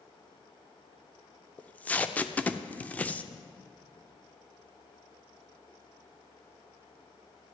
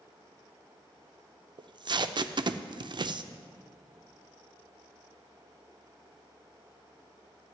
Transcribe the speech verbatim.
(no speech)